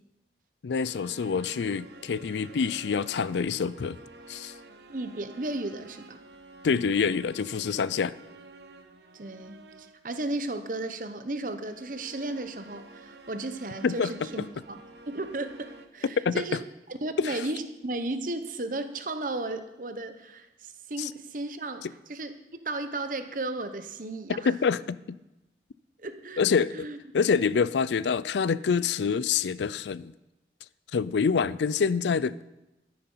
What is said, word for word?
那一首是我去 K T V 必须要唱的一首歌。一点粤语的是吧？对对，粤语的就富士山下。对，而且那首歌的时候，那首歌就是失恋的时候，我之前就是听过，就是感觉每一每一句词都唱到我我的心心上，就是一刀一刀在割我的心一样。而且而且你有没有发觉到他的歌词写得很很委婉，跟现在的